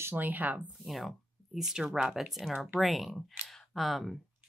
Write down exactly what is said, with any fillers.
traditionally have, you know, Easter rabbits in our brain. Um,